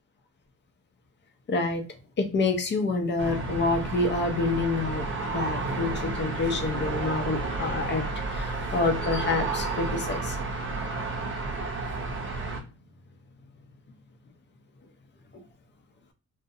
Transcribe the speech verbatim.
Right. It makes you wonder what we are building now that future generation will marvel uh, at or perhaps criticize.